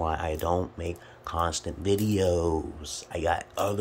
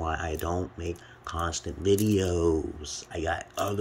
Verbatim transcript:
why I don't make constant videos. I got other